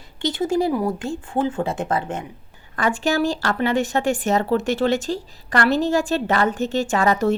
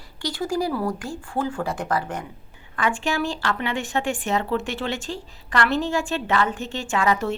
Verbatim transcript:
কিছুদিনের মধ্যেই ফুল ফোটাতে পারবেন। আজকে আমি আপনাদের সাথে শেয়ার করতে চলেছি কামিনী গাছের ডাল থেকে চারা তৈরি